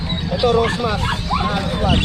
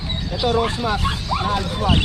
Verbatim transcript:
Ito rose mask na alusuan.